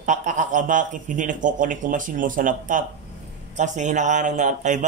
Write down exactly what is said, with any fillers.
Tataka ka bakit hindi nagkoconnect yung machine mo sa laptop. Kasi ilang araw na ay